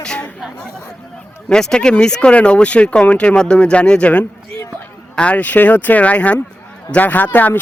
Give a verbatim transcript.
ম্যাচটাকে miss করেন অবশ্যই কমেন্টের মাধ্যমে জানিয়ে যাবেন। আর সে হচ্ছে রায়হান, যার হাতে আমি